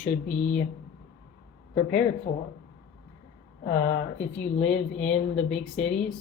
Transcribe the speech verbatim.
should be prepared for. Uh, if you live in the big cities,